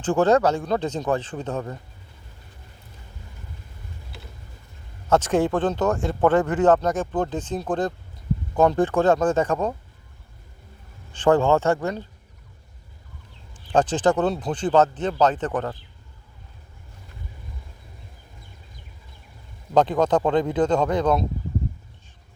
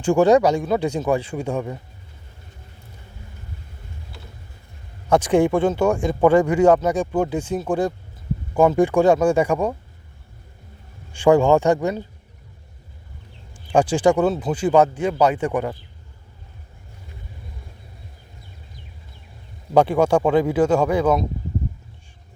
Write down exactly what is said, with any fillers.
উঁচু করে বালিগুলো ড্রেসিং করা সুবিধা হবে। আজকে এই পর্যন্ত। এর পরের ভিডিও আপনাকে পুরো ড্রেসিং করে কমপ্লিট করে আপনাদের দেখাবো। সবাই ভালো থাকবেন আর চেষ্টা করুন ভুসি বাদ দিয়ে বাড়িতে করার। বাকি কথা পরের ভিডিওতে হবে এবং